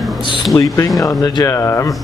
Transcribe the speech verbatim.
Sleeping on the job.